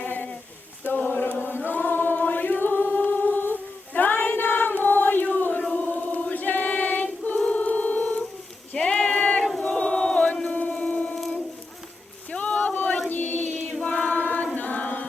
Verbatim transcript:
стороною, дай на мою руженьку червону. Сьогодні